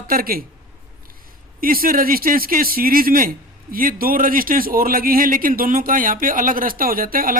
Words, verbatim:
के इस रेजिस्टेंस के सीरीज में ये दो रेजिस्टेंस और लगी हैं, लेकिन दोनों का यहाँ पे अलग रास्ता हो जाता है, अलग